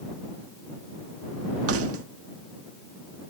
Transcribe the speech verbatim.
(no speech)